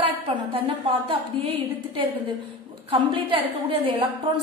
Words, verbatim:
Attract பண்ணும், தன்னை பார்த்து அப்படியே இழுத்துட்டே இருக்குது. கம்ப்ளீட்டா இருக்கக்கூடிய அந்த எலக்ட்ரான்ஸ்